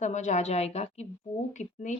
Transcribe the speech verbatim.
समझ आ जाएगा कि वो कितने